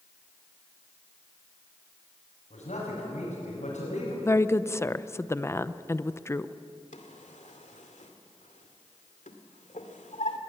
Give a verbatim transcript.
There's nothing for me to do but to leave him. Very good, sir, said the man, and withdrew.